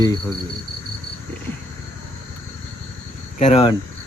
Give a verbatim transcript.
এই হবে কারণ